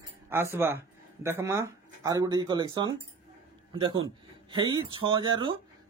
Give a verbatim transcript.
आसवा देखमा are गोटे collection देखुन हेई छह हजार रु